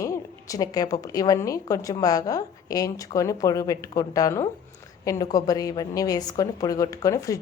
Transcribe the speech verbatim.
చెనక్కాయ పప్పులు ఇవన్నీ కొంచెం బాగా వేయించుకొని పొడి పెట్టుకుంటాను. ఎండు కొబ్బరి ఇవన్నీ వేసుకొని పొడి కొట్టుకొని ఫ్రిడ్జ్